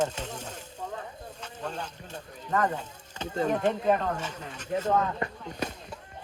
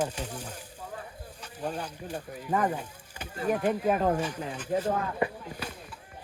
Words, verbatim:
ના જાય એ થઈને પેઠો છે તો